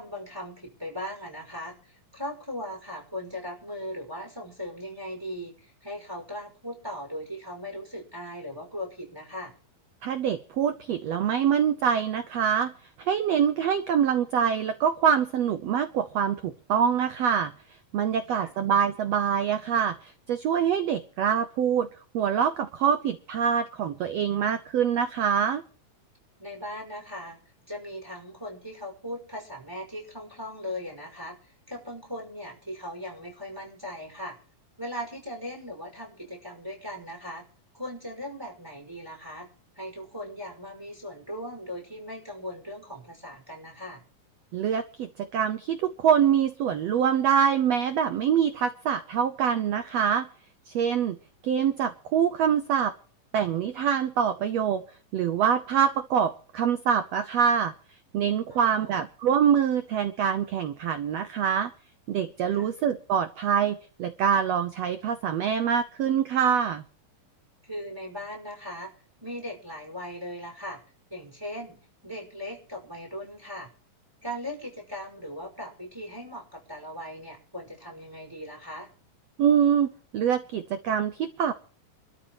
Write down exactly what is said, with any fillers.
บางคำผิดไปบ้างอะนะคะครอบครัวค่ะควรจะรับมือหรือว่าส่งเสริมยังไงดีให้เขากล้าพูดต่อโดยที่เขาไม่รู้สึกอายหรือว่ากลัวผิดนะคะถ้าเด็กพูดผิดแล้วไม่มั่นใจนะคะให้เน้นให้กำลังใจแล้วก็ความสนุกมากกว่าความถูกต้องนะคะบรรยากาศสบายๆอะค่ะจะช่วยให้เด็กกล้าพูดหัวเราะกับข้อผิดพลาดของตัวเองมากขึ้นนะคะในบ้านนะคะจะมีทั้งคนที่เขาพูดภาษาแม่ที่คล่องๆเลยอะนะคะกับบางคนเนี่ยที่เขายังไม่ค่อยมั่นใจค่ะเวลาที่จะเล่นหรือว่าทำกิจกรรมด้วยกันนะคะควรจะเรื่องแบบไหนดีล่ะคะให้ทุกคนอยากมามีส่วนร่วมโดยที่ไม่กังวลเรื่องของภาษากันนะคะเลือกกิจกรรมที่ทุกคนมีส่วนร่วมได้แม้แบบไม่มีทักษะเท่ากันนะคะเช่นเกมจับคู่คำศัพท์แต่งนิทานต่อประโยคหรือวาดภาพประกอบคำศัพท์อะค่ะเน้นความแบบร่วมมือแทนการแข่งขันนะคะเด็กจะรู้สึกปลอดภัยและกล้าลองใช้ภาษาแม่มากขึ้นค่ะคือในบ้านนะคะมีเด็กหลายวัยเลยล่ะค่ะอย่างเช่นเด็กเล็กกับวัยรุ่นค่ะการเลือกกิจกรรมหรือว่าปรับวิธีให้เหมาะกับแต่ละวัยเนี่ยควรจะทำยังไงดีล่ะคะอืมเลือกกิจกรรมที่ปรับ